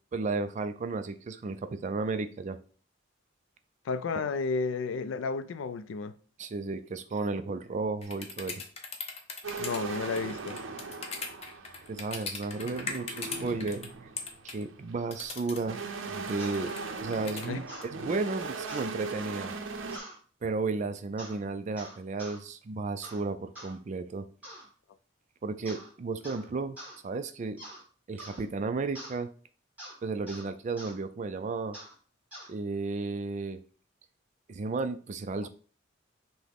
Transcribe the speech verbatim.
Pues la de Falcon, así que es con el Capitán América ya. Falcon, eh, eh, la, la última, última. Sí, sí, que es con el Gol Rojo y todo eso. No, no me la he visto. Que sabes, me acuerdo mucho spoiler. Qué basura de. O sea, es, muy- es bueno, es como entretenido. Pero hoy la escena final de la pelea es basura por completo. Porque vos, por ejemplo, sabes que el Capitán América, pues el original que ya se me olvidó cómo se llamaba, eh, ese man, pues era el